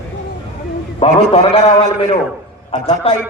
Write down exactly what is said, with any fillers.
బాబు త్వరగా రావాలి మీరు. ఆ జత